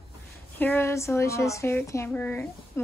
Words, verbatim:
Heroes, Alicia's favorite camper.